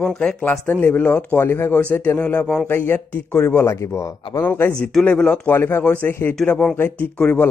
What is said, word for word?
আপোনালোকে class ten লেভেলত qualify কৰিছে তেনেহলে আপোনালোকে ইয়াত টিক কৰিব লাগিব আপোনালোকে যেটো লেভেলত কোৱালিফাই কৰিছে সেইটোত আপোনালোকে টিক কৰিব